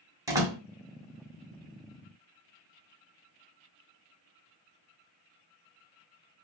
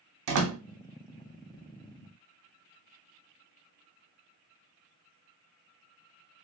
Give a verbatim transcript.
(no speech)